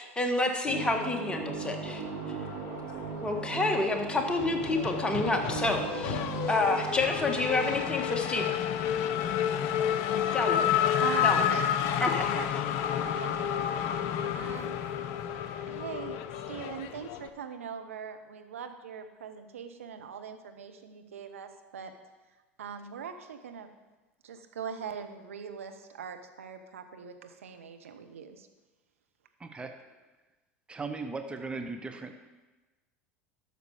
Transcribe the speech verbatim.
And let's see how he handles it. Okay, we have a couple of new people coming up. So, uh, Jennifer, do you have anything for Stephen? Don't. Don't. Okay. Hey, Stephen, thanks for coming over. We loved your presentation and all the information you gave us, but um, we're actually going to just go ahead and relist our expired property with the same agent we used. Okay. Tell me what they're going to do different.